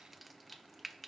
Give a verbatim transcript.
(no speech)